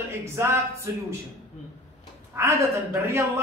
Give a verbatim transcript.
exact solution. عادة بالريال